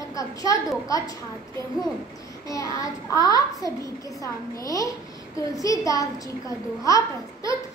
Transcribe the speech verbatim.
कक्षा दो का छात्र हूँ। मैं आज आप सभी के सामने तुलसीदास जी का दोहा प्रस्तुत